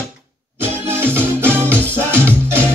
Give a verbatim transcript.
(no speech)